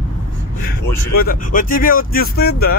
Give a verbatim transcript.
Очень. Вот, вот тебе вот не стыдно, а?